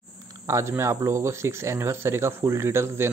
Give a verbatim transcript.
आज मैं आप लोगों को सिक्स एनिवर्सरी का फुल डिटेल्स देना